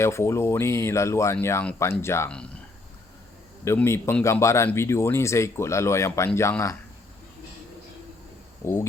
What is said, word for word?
Follow ni laluan yang panjang. Demi penggambaran video ni saya ikut laluan yang panjang lah. Oh